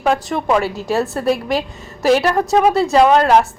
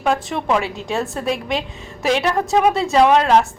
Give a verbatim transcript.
পাচ্ছ, পরে ডিটেলসে দেখবে। তো এটা হচ্ছে আমাদের যাওয়ার রাস্তা।